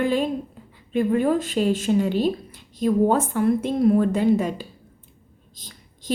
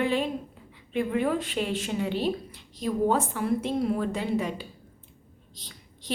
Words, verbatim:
revolutionary. He was something more than that. He